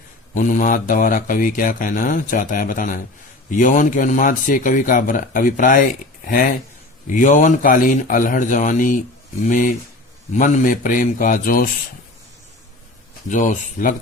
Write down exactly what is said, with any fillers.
उन्माद द्वारा कवि क्या कहना चाहता है बताना है। यौवन के उन्माद से कवि का अभिप्राय है यौवनकालीन अलहड़ जवानी में मन में प्रेम का जोश जोश लगता